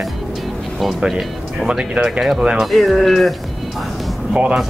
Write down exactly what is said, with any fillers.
本当にお招きいただきありがとうございます。えー、講談